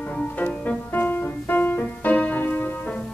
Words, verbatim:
(no speech)